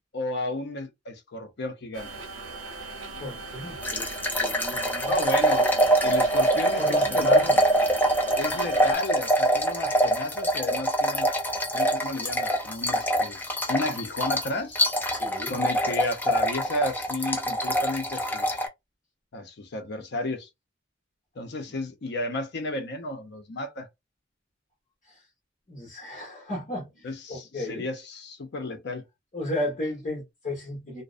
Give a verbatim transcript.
o a un es- escorpión gigante? ¿Por No, bueno, el escorpión es este, qué? es letal, o sea, tiene unas tenazas y además tiene, no sé cómo le llamas, como un, este, un aguijón atrás, Sí. con el que atraviesa así completamente a sus, a sus adversarios. Entonces es, y además tiene veneno, los mata. Es, Ok. Sería súper letal. O sea, te, te, te sentiría